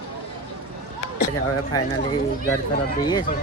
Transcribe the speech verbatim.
હવે ફાઇનલી ઘર તરફ જઈએ છીએ.